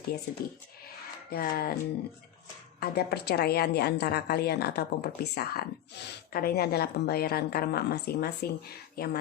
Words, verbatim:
dia sedih. Dan ada perceraian di antara kalian ataupun perpisahan. Karena ini adalah pembayaran karma masing-masing yang